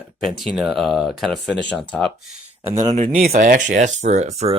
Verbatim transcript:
patina uh, kind of finish on top. And then underneath, I actually asked for for